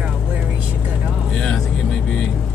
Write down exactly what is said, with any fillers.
Where he should get off. Yeah, I think it may be